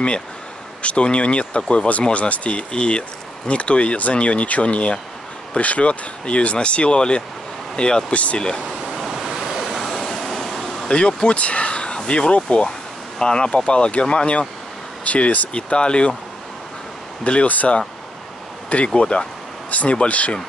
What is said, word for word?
что у нее нет такой возможности и никто за нее ничего не пришлет, ее изнасиловали и отпустили. Ее путь в Европу, она попала в Германию через Италию, длился три года с небольшим.